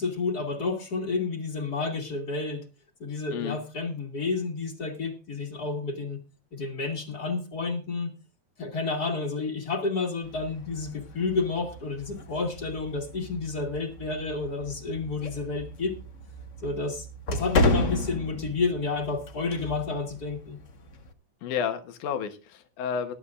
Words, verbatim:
zu tun, aber doch schon irgendwie diese magische Welt, so diese, ja, Mhm. fremden Wesen, die es da gibt, die sich dann auch mit den mit den Menschen anfreunden. K keine Ahnung, also ich habe immer so dann dieses Gefühl gemocht oder diese Vorstellung, dass ich in dieser Welt wäre oder dass es irgendwo diese Welt gibt. So, das das hat mich immer 'n bisschen motiviert und ja, einfach Freude gemacht, daran zu denken. Ja, das glaube ich. Äh